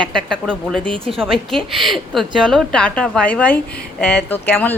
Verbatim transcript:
একটা একটা করে বলে দিয়েছি সবাইকে। তো চলো টাটা বাই বাই। তো কেমন